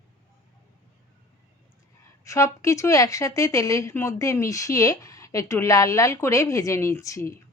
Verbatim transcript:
সব কিছু একসাথে তেলের মধ্যে মিশিয়ে একটু লাল লাল করে ভেজে নিচ্ছি।